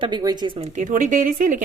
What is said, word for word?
तभी कोई चीज मिलती है, थोड़ी देरी से लेकिन